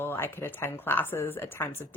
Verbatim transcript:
I could attend classes at times of